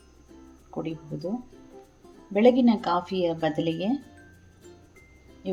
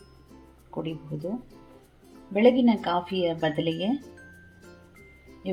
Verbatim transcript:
ಕುಡಿಬಹುದು. ಬೆಳಗಿನ ಕಾಫಿಯ ಬದಲಿಗೆ